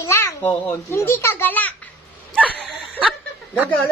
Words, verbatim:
lang. Oo, oh, hindi ka gala. Gagala.